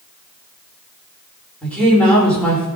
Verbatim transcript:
I came out as my